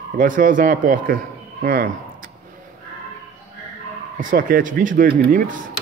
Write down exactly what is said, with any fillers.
Agora você vai usar uma porca, uma, uma soquete vinte e dois milímetros.